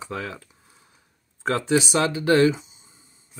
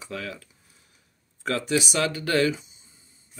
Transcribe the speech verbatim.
that. Got this side to do.